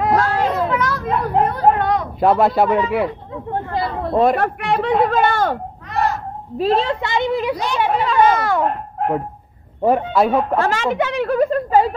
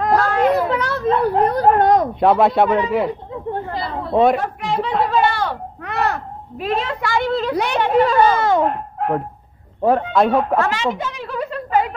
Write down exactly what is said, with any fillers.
शाबाश शाबाश लड़के। और सब्सक्राइबर्स भी बढ़ाओ। हाँ, वीडियो सारी वीडियो लाइक करो। गुड। और आई होप अपने चैनल को भी सब्सक्राइब